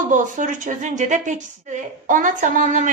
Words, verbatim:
bol soru çözünce de pek ona tamamlamaya